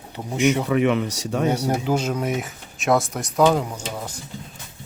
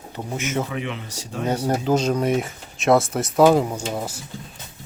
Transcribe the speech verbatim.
тому що не, не дуже ми їх часто і ставимо зараз.